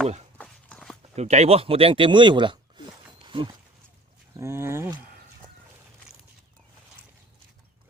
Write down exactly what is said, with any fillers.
ถือใจบ่หมดแดงเต็มมืออยู่ล่ะ